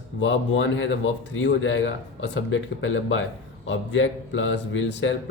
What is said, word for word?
verb one है तो verb three हो जाएगा और सब्जेक्ट के पहले bye, object plus will sell